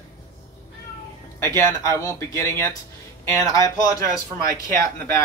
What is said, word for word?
Again, I won't be getting it, and I apologize for my cat in the back.